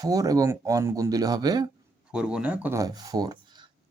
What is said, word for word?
Four এবং one গুণ দিলে হবে ফোর গুণে কত হয় ফোর।